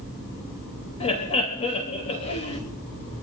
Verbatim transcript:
(no speech)